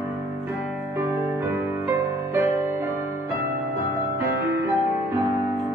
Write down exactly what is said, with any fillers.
(no speech)